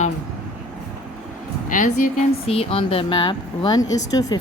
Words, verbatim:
Um, as you can see on the map, one is to fifty.